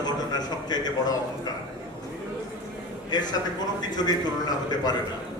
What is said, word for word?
ঘটনা সবচেয়ে বড় অহংকার, এর সাথে কোনো কিছুরই তুলনা হতে পারে না।